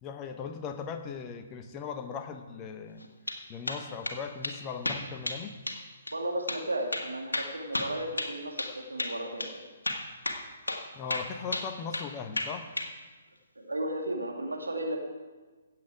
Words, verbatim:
دي حقيقة. طب انت ده تابعت كريستيانو بعد ما راح ال- للنصر، او تابعت ميسي بعد ما راح انتر ميامي؟ والله مثلا بدأت يعني حضرت المباريات اللي النصر أخذت المباريات. اه اكيد حضرت بتاعت النصر والاهلي صح؟ أيوة كتير الماتش هذا